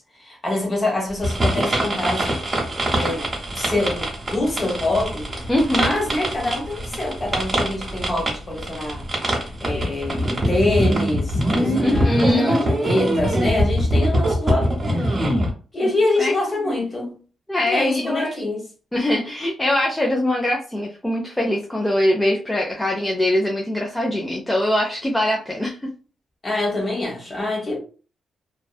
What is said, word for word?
Às vezes as pessoas ficam até espantadas de ser do seu hobby, uhum. mas né, cada um tem o seu, cada um tem, tem hobby de colecionar é, tênis, colecionar jaquetas, uhum. né? A gente tem o nosso hobby. E a gente, a gente é. gosta muito. É, é os bonequinhos. Eu acho eles uma gracinha. Eu fico muito feliz quando eu vejo a carinha deles, é muito engraçadinha. Então eu acho que vale a pena. Ah, eu também acho. Ah, que...